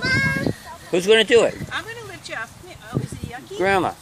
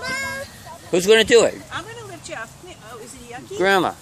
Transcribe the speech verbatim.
Who's going to do it? I'm going to lift you up. Oh, is it yucky? Grandma.